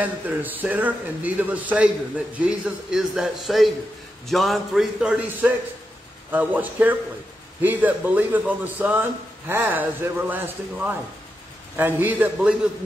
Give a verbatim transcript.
that they're a sinner in need of a Savior, and that Jesus is that Savior. John three thirty-six, uh, watch carefully. He that believeth on the Son has everlasting life, and he that believeth